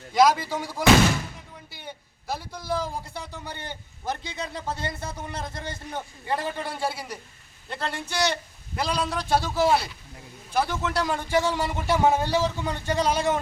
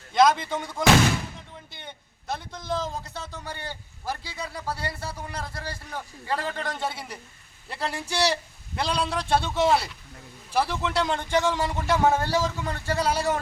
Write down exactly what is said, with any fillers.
యాభై తొమ్మిది కులాలు ఉన్నటువంటి దళితుల్లో ఒక శాతం మరి వర్గీకరణ పదిహేను శాతం ఉన్న రిజర్వేషన్లు ఎడగొట్టడం జరిగింది. ఇక్కడ నుంచి పిల్లలందరూ చదువుకోవాలి. చదువుకుంటే మన ఉద్యోగాలు అనుకుంటే మనం వెళ్ళే వరకు మన ఉద్యోగాలు అలాగే